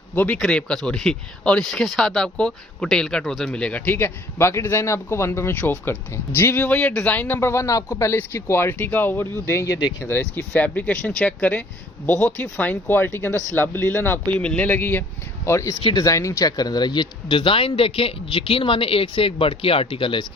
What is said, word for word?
वो भी क्रेप का सॉरी, और इसके साथ आपको कुटेल का ट्राउजर मिलेगा। ठीक है, बाकी डिजाइन आपको वन पे वन शो ऑफ करते हैं जी व्यूअर। ये डिजाइन नंबर वन, आपको पहले इसकी क्वालिटी का ओवरव्यू दें। ये देखें जरा, इसकी फैब्रिकेशन चेक करें, बहुत ही फाइन क्वालिटी के अंदर स्लब लीलन आपको ये मिलने लगी है। और इसकी डिजाइनिंग चेक करें जरा, ये डिजाइन देखें, यकीन माने एक से एक बढ़ के आर्टिकल है।